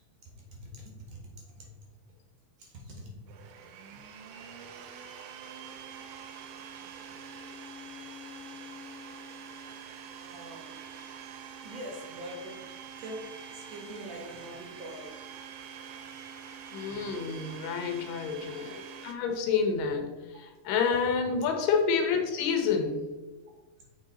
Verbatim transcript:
Uh, yes, but kept skipping like nobody called. Hmm, right, right, right. I have seen that. And what's your favorite season?